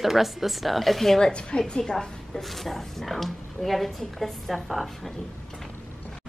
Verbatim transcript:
the rest of the stuff. Okay, let's take off this stuff now. We gotta take this stuff off, honey.